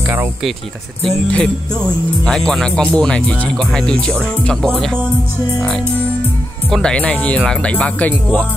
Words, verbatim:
karaoke thì ta sẽ tính thêm. Đấy, còn là combo này thì chỉ có hai mươi tư triệu này, chọn bộ nhé. Đấy. Con đẩy này thì là con đẩy ba kênh của